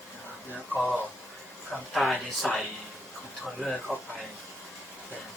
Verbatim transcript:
แล้วก็ข้างใต้ได้ใส่คอนโทรลเลอร์เข้าไป